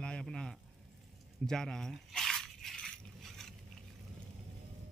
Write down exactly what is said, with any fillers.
अपना जा रहा है।